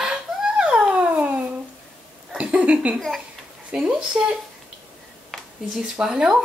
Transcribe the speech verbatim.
Oh. Finish it. Did you swallow?